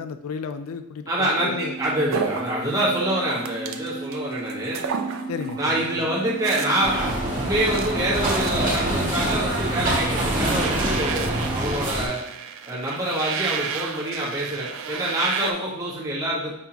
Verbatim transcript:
அந்த துறையில வந்து கூட்டிட்டு அதான் நான் அது அதுதான் சொல்ல வரேன். அந்த இத சொல்ல வரேன் நானு. சரிங்க. நான் இதுல வந்துட்டேன். நான் அப்பவே வந்து வேற ஒரு நண்பருக்காக வந்து வேலை கேட்கிறேன். அவங்களோட நம்பரை வாங்கி அவனுக்கு ஃபோன் பண்ணி நான் பேசுறேன். ஏன்னா நான் தான் ரொம்ப க்ளோஸ்ன்னு எல்லாருக்கும்